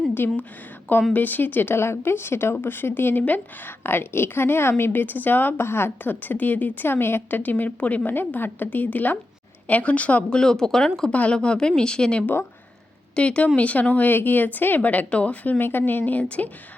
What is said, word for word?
ডিম কম বেশি যেটা লাগবে সেটা অবশ্যই দিয়ে নেবেন। আর এখানে আমি বেঁচে যাওয়া ভাত হচ্ছে দিয়ে দিচ্ছি। আমি একটা ডিমের পরিমাণে ভাতটা দিয়ে দিলাম। এখন সবগুলো উপকরণ খুব ভালোভাবে মিশিয়ে নেব। তো এই তো মেশানো হয়ে গিয়েছে। এবার একটা ওয়াফল মেকার নিয়ে নিয়েছি।